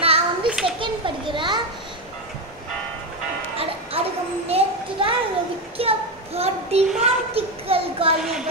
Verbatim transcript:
நான் வந்து செகண்ட் படிக்கிறேன். அதுக்கு நேற்று தான் விக்கியா டிமாண்டிக்கல் காலேஜ்